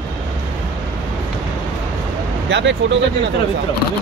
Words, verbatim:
यहाँ पे एक फोटो कर देना।